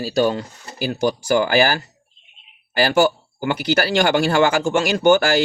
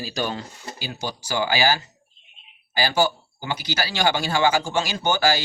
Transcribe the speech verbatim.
itong input. So ayan. Ayan po. Kung makikita niyo habang hinahawakan ko po ang input ay